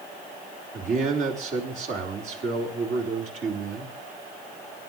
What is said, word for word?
Again that sudden silence fell over those two men.